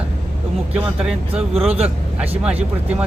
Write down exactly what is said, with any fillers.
मुख्यमंत्र्यांचं विरोधक अशी माझी प्रतिमा